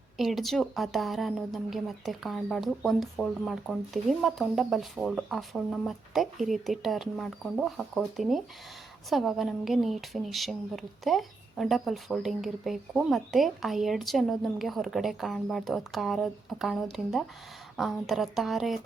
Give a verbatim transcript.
Edge ಆ ದಾರ ಅನ್ನೋದು ನಮಗೆ ಮತ್ತೆ ಕಾಣಬಾರ್ದು. ಒಂದು ಫೋಲ್ಡ್ ಮಾಡ್ಕೊಳ್ತೀವಿ, ಮತ್ತೊಂದು ಡಬಲ್ ಫೋಲ್ಡ್, ಆ ಫೋಲ್ಡ್ನ ಮತ್ತೆ ಈ ರೀತಿ ಟರ್ನ್ ಮಾಡಿಕೊಂಡು ಹಾಕೋತೀನಿ. ಸೊ ಆವಾಗ ನಮಗೆ ನೀಟ್ ಫಿನಿಶಿಂಗ್ ಬರುತ್ತೆ. ಡಬಲ್ ಫೋಲ್ಡಿಂಗ್ ಇರಬೇಕು, ಮತ್ತು ಆ ಎಡ್ಜ್ ಅನ್ನೋದು ನಮಗೆ ಹೊರಗಡೆ ಕಾಣಬಾರ್ದು. ಅದು ಕಾರೋ ಕಾಣೋದ್ರಿಂದ ಒಂಥರ ತಾರೆ